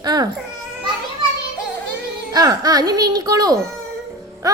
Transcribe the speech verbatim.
ആ ആ ആ നീ നീങ്ങിക്കോളൂ.